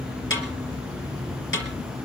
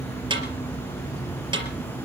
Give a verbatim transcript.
(no speech)